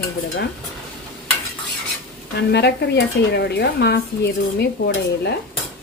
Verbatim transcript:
விடுவேன். நான் மரக்கறியாக செய்கிற வடிவா மாசி எதுவுமே போடையில்